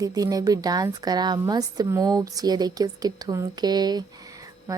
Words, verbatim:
दीदी ने भी डांस करा, मस्त मूव्स, ये देखिए उसके ठुमके।